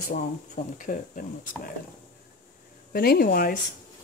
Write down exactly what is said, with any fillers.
Long for them to cook. They don't look bad. But anyways,